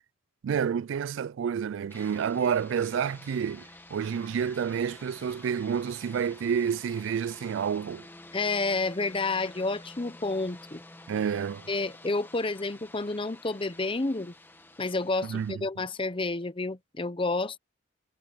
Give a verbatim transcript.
Né, não tem essa coisa, né? Quem, agora, apesar que hoje em dia também as pessoas perguntam se vai ter cerveja sem álcool. É verdade, ótimo ponto. É, É, eu, por exemplo, quando não tô bebendo, mas eu gosto de beber uhum. uma cerveja, viu? Eu gosto.